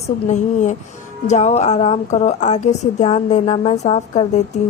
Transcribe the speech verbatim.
शुभ नहीं है, जाओ आराम करो, आगे से ध्यान देना, मैं साफ कर देती हूँ।